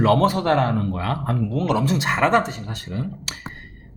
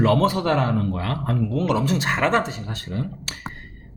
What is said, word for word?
넘어서다라는 거야. 무언가를 엄청 잘하다는 뜻이야 사실은.